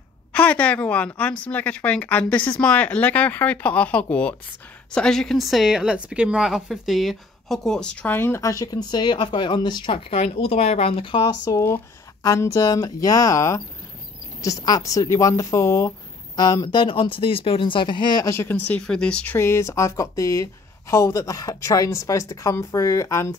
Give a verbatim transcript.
Hi there everyone, I'm some Lego Twink and this is my Lego Harry Potter Hogwarts. So as you can see, let's begin right off with the Hogwarts train. As you can see, I've got it on this track going all the way around the castle. And um, yeah, just absolutely wonderful. Um, then onto these buildings over here. As you can see through these trees, I've got the hole that the train is supposed to come through and